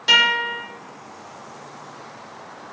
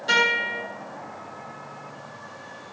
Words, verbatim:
(no speech)